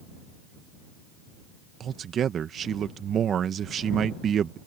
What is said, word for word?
Altogether, she looked more as if she might be a